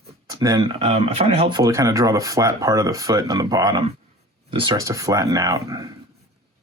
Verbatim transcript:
then um, I find it helpful to kind of draw the flat part of the foot on the bottom. It starts to flatten out.